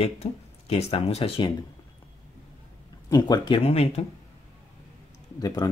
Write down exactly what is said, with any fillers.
que estamos haciendo. En cualquier momento, de pronto